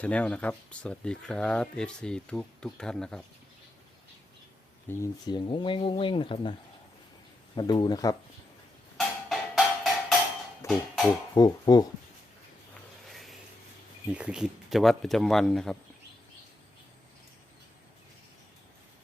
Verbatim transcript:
ชาแนลนะครับสวัสดีครับ เอฟ ซี ทุกทุกท่านนะครับได้ยินเสียงงงเว้งงงเว้งนะครับนะมาดูนะครับโอ้โหโอ้โหนี่คือกิจวัตรประจำวันนะครับ